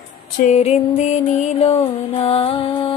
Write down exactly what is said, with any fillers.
చేరింది నీలోనా